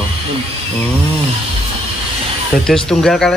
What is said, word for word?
Oh. Dados tunggal kalian